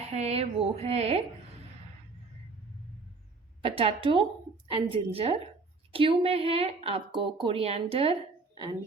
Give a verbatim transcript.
है वो है पटाटो एंड जिंजर। क्यू में है आपको कोरिएंडर एंड